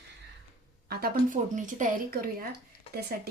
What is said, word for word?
आता आपण फोडणीची तयारी करूया. त्यासाठी